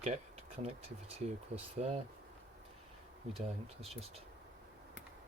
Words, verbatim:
get connectivity across there. We don't. Let's just